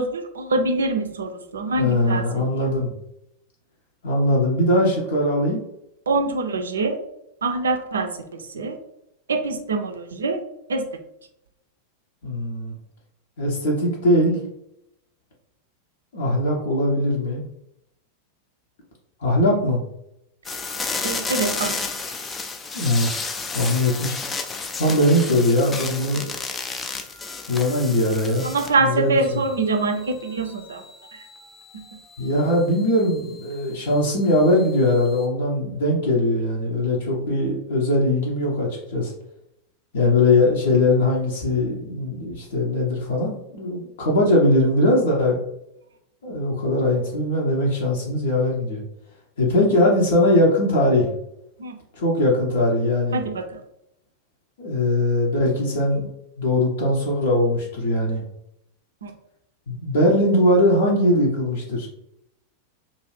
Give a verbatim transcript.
özgür olabilir mi sorusu. He, Hangi felsefe? anladım. Anladım. Bir daha şıkları alayım. Ontoloji, ahlak felsefesi, epistemoloji, estetik. Hmm. Estetik değil. Ahlak olabilir mi? Ahlak mı? Evet, Evet, anladım. Tam benim soru ya. Ben bunu kullanayım bir araya. Sana felsefeye Güzel. sormayacağım artık, hep biliyorsun sen. Ya bilmiyorum. e, Şansım yaver gidiyor herhalde. Ondan denk geliyor yani. Öyle çok bir özel ilgim yok açıkçası. Yani böyle ya- şeylerin hangisi işte nedir falan. Kabaca bilirim biraz da e, o kadar ayrıntı bilmem. Demek şansımız yaver gidiyor. E peki hadi sana yakın tarih. Hı, Çok yakın tarih yani. hadi bakalım. e, belki sen doğduktan sonra olmuştur yani. Hı. Berlin Duvarı hangi yıl yıkılmıştır?